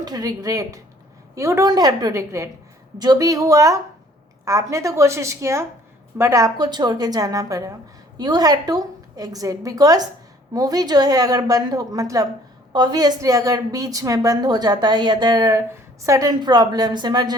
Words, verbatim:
Regret, you don't have to regret. जो भी हुआ आपने तो कोशिश किया बट आपको छोड़ के जाना पड़ा, you had to exit. Because movie जो है अगर बंद हो, मतलब ऑब्वियसली अगर बीच में बंद हो जाता है या देयर सर्टेन प्रॉब्लम्स, इमरजेंसी